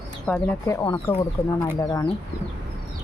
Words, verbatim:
അപ്പോൾ അതിനൊക്കെ ഉണക്ക കൊടുക്കുന്നത് നല്ലതാണ്.